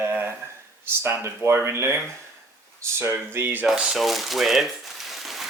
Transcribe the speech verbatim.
Uh, standard wiring loom. So these are sold with